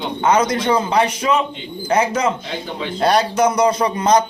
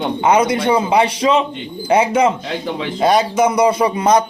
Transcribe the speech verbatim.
আরো তিনশো কম বাইশশো একদম একদম দর্শক মাত্র